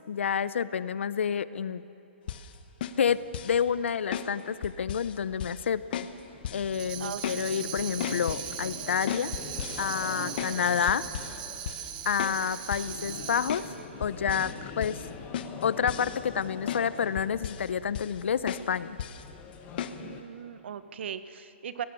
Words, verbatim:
Ya eso depende más de en qué de una de las tantas que tengo en donde me acepten. Eh, me okay. quiero ir, por ejemplo, a Italia, a Canadá, a Países Bajos, o ya pues otra parte que también es fuera, pero no necesitaría tanto el inglés, a España. Mm, ok. ¿Y cuál